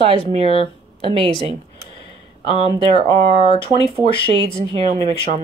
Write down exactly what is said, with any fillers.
size mirror. Amazing. Um, there are twenty-four shades in here. Let me make sure I'm